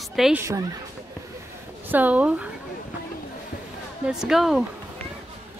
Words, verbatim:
station. So let's go.